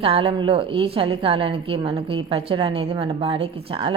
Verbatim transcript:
కాలంలో ఈ చలికాలానికి మనకు ఈ పచ్చడి అనేది మన బాడీకి చాలా